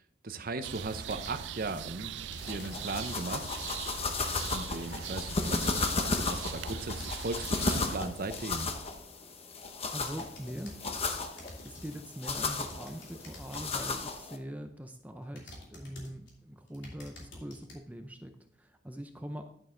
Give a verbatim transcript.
Das heißt, du hast vor acht Jahren dir 'nen Plan gemacht und den ich weiß nicht, wie lange du den schon hast, aber grundsätzlich folgst du diesem Plan seitdem? Also, ne. Es geht jetzt mehr um so Abendrituale, weil ich sehe, dass da halt im im Grunde das größte Problem steckt. Also, ich komme